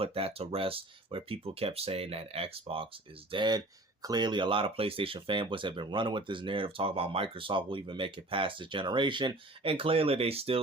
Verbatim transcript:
put that to rest, where people kept saying that Xbox is dead. Clearly, a lot of PlayStation fanboys have been running with this narrative, talking about Microsoft will even make it past this generation, and clearly they still